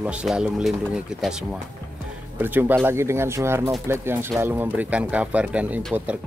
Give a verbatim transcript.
Allah selalu melindungi kita semua. Berjumpa lagi dengan Suharno Black yang selalu memberikan kabar dan info terkini